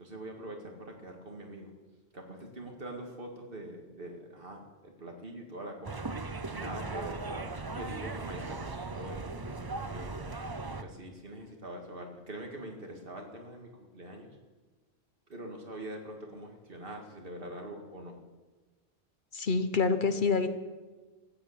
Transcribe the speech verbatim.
Entonces voy a aprovechar para quedar con mi amigo. Capaz te estoy mostrando fotos de, de ajá, el platillo y toda la cosa. Pues sí, sí necesitaba desahogarme. Créeme que me interesaba el tema de mi cumpleaños, pero no sabía de pronto cómo gestionar, si celebrar algo o no. Sí, claro que sí, David.